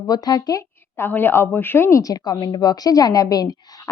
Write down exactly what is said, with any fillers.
থাকে তাহলে অবশ্যই নিচের কমেন্ট বক্সে জানাবেন।